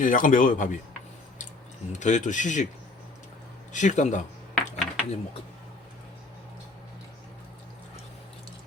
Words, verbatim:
약간 매워요 밥이. 음, 저희 또 시식 시식 담당 아니 뭐